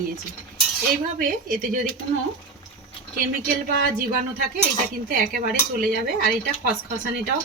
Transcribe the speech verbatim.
দিয়েছি। এইভাবে এতে যদি কোনো কেমিক্যাল বা জীবাণু থাকে এটা কিন্তু একেবারে চলে যাবে, আর এটা খসখসানিটাও